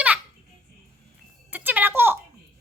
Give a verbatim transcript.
듣지마! 듣지 말라고!